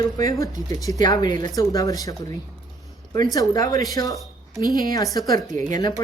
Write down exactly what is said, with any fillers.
रुपये होती त्याची त्यावेळेला चौदा वर्षापूर्वी. पण चौदा वर्ष मी हे असं करते, यानं पण